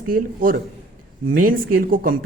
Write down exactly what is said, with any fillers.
scale और main scale को compare